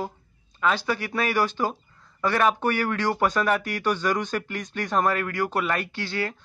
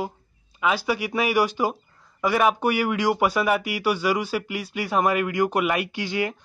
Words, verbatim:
आज तक इतना ही दोस्तों। अगर आपको ये वीडियो पसंद आती है तो ज़रूर से प्लीज़ प्लीज़ हमारे वीडियो को लाइक कीजिए